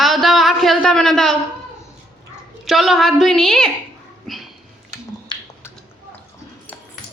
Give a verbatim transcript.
দাও দাও, আর খেলতে হবে না, দাও। চলো হাত ধুই নি।